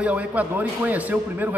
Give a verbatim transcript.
Fui ao Equador e conheceu o primeiro